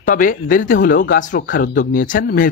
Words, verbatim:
তবে দেরিতে হলেও গাছ রক্ষার উদ্যোগ নিয়েছেন